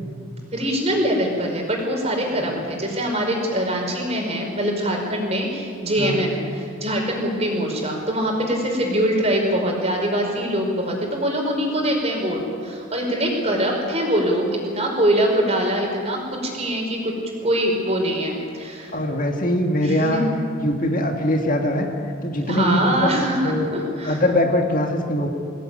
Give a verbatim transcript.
Regional level पर है, but वो सारे करप्ट हैं। जैसे हमारे ज रांची में है, मतलब झारखंड में जेएमएम है, झारखंड मुक्ति मोर्चा, तो वहाँ पे जैसे शेड्यूल्ड ट्राइब बहुत है, आदिवासी लोग बहुत हैं, तो वो लोग उन्हीं को देते हैं वोट। और इतने करप्ट हैं वो लोग, इतना कोयला घोटाला, इतना कुछ किए हैं कि कुछ कोई वो नहीं है। और वैसे ही मेरे यहाँ यूपी में अखिलेश यादव है, तो जितने भी हाँ। मतलब अदर बैकवर्ड क्लासेस के लोग